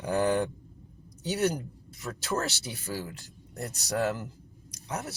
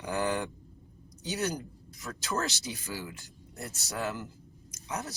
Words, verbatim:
Uh, even for touristy food, it's um, I was